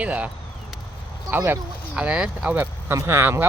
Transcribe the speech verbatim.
นี่เหรอเอาแบบอะไรนะเอาแบบหามๆครับ